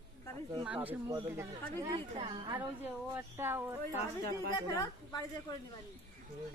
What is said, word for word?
আর ওই যে ও একটা